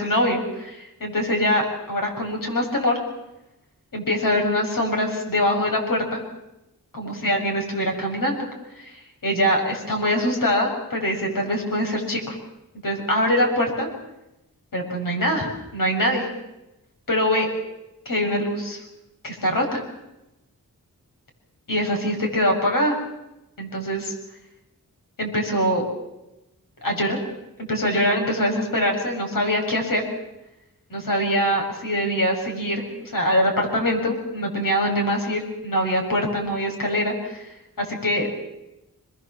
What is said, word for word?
su novio. Entonces ella, ahora con mucho más temor, empieza a ver unas sombras debajo de la puerta, como si alguien estuviera caminando. Ella está muy asustada, pero dice, tal vez puede ser Chico. Entonces abre la puerta, pero pues no hay nada, no hay nadie. Pero ve que hay una luz que está rota. Y esa sí se quedó apagada. Entonces empezó a llorar, empezó a llorar, empezó a desesperarse, no sabía qué hacer, no sabía si debía seguir, o sea, al apartamento, no tenía dónde más ir, no había puerta, no había escalera. Así que